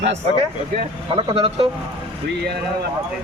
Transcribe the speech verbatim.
Oke? Oke. Mana kau jalan tuh? Iya,